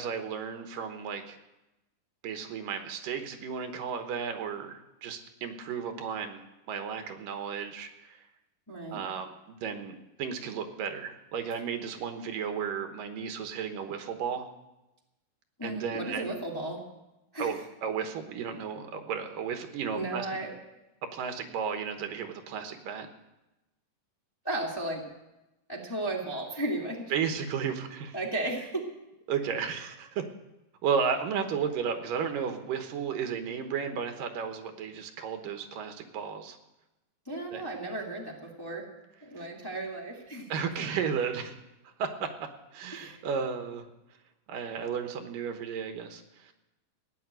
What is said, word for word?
I learn from like basically my mistakes, if you want to call it that, or just improve upon my lack of knowledge, Right. um, then things could look better. Like I made this one video where my niece was hitting a wiffle ball, and Mm, what then is a at wiffle ball? oh, a wiffle? You don't know uh, what a, a wiffle? You know, a No, plastic I a plastic ball, you know, that they hit with a plastic bat. oh, so, like, a toy ball pretty much. Basically, Okay. okay. Well, I, I'm gonna have to look that up because I don't know if wiffle is a name brand, but I thought that was what they just called those plastic balls. Yeah, no, I've never heard that before in my entire life. Okay then. uh, I, I learn something new every day, I guess.